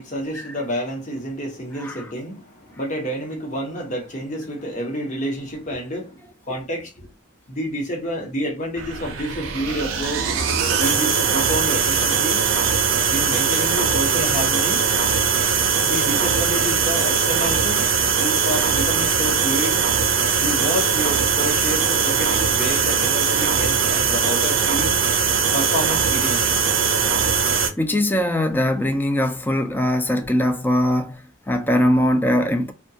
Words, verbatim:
It suggests the balance isn't a single setting, but a dynamic one that changes with every relationship and context. The disadvantage, the advantages of this fluid approach is its profound efficiency in maintaining the social harmony. The disadvantage is the external use of becoming so fluid. The more co-shaped setting where the inner feeling ends and the outer feeling performance begins. which is uh, the bringing a full uh, circle of uh, uh, paramount uh, imp-